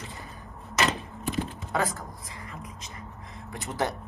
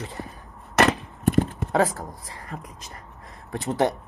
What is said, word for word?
Раскололся. Отлично. Почему-то